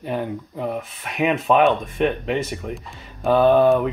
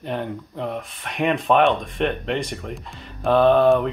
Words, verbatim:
and uh, hand filed to fit, basically. Uh, we